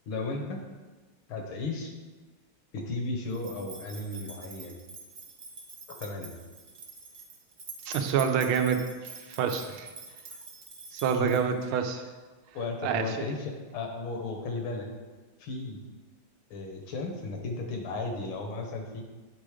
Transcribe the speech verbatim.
لو انت هتعيش في تي في شو او انمي معين تمام. السؤال ده جامد فشخ. السؤال ده جامد فشخ. وهتعيش آه، و- وخلي بالك في تشانس انك انت تبقى عادي لو مثلا في